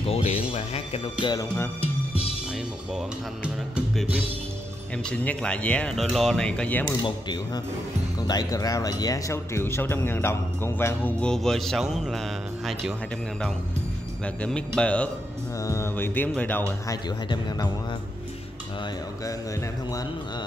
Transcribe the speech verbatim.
cổ điển và hát karaoke luôn ha. Đấy, một bộ âm thanh nó cực kỳ vip. Em xin nhắc lại giá là đôi lo này có giá mười một triệu ha. Con đẩy Crown là giá sáu triệu sáu trăm ngàn đồng. Con vang Hugo V sáu là hai triệu hai trăm ngàn đồng. Và cái mic Bass uh, vị tím đời đầu là hai triệu hai trăm ngàn đồng ha. Rồi ok, người nam thân mến,